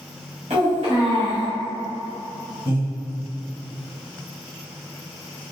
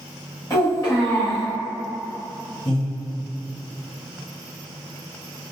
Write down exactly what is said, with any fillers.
Pupa.